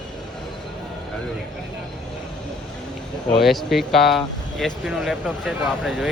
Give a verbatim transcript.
તો એસપી કા એસપી નું લેપટોપ છે તો આપણે જોઈએ